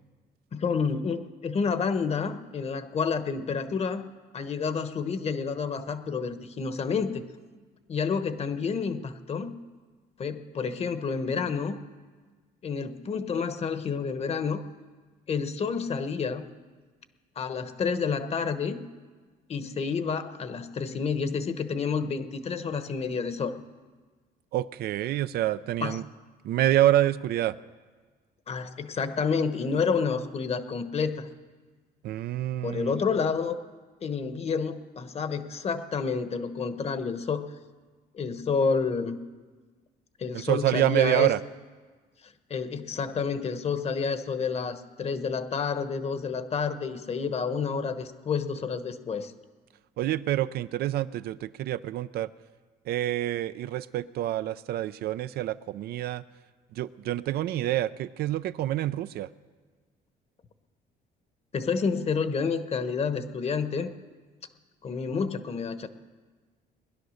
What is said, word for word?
Son un es una banda en la cual la temperatura ha llegado a subir y ha llegado a bajar, pero vertiginosamente. Y algo que también me impactó fue, por ejemplo, en verano, en el punto más álgido del verano, el sol salía a las tres de la tarde y se iba a las tres y media, es decir, que teníamos veintitrés horas y media de sol. Ok, o sea, Pas- tenían media hora de oscuridad. ah, Exactamente, y no era una oscuridad completa. Por el Mm, otro lado, en invierno pasaba exactamente lo contrario. El sol, el sol, el el sol sol salía a salía media a es, hora. el- exactamente, el sol salía a eso de las tres de la tarde, dos de la tarde y se iba una hora después, dos horas después. Oye, pero qué interesante, yo te quería preguntar, eh, y respecto a las tradiciones y a la comida, yo, yo no tengo ni idea, ¿qué, qué es lo que comen en Rusia? Te soy sincero, yo en mi calidad de estudiante comí mucha comida chatarra.